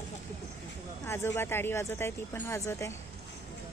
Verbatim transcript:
आजोबा ताडी वाजवत आहे, ती पण वाजवत आहे.